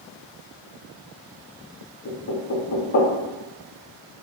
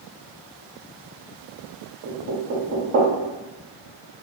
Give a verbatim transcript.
(no speech)